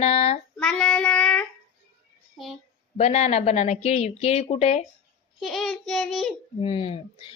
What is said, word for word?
Banana banana banana केळी केळी कुठे आहे? केळी हम्म